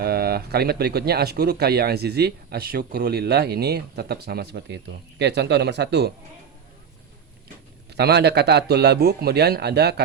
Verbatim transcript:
Uh, kalimat berikutnya asykuruka ya azizi, asyukrulillah, ini tetap sama seperti itu. Oke, contoh nomor satu. Pertama ada kata at-tullabu, kemudian ada kata